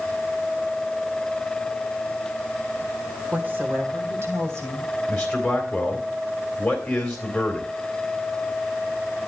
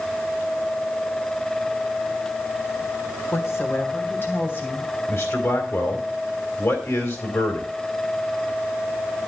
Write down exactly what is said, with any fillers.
Whatsoever he tells you. Mister Blackwell, what is the verdict?